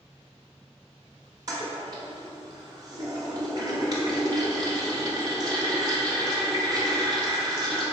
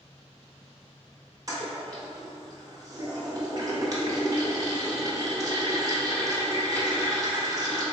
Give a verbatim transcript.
(no speech)